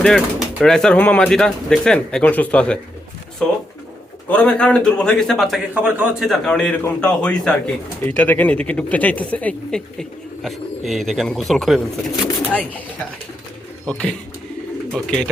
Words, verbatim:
রাইসার হোমা মাদিটা দেখছেন এখন সুস্থ আছে। সো গরমের কারণে দুর্বল হয়ে গেছে, বাচ্চাকে খাবার খাওয়াচ্ছে, যার কারণে এরকমটাও হয়েছে আর কি। এইটা দেখেন এদিকে ঢুকতে চাইতেছে, এই এই দেখেন গোসল করে ফেলছে। ওকে ওকে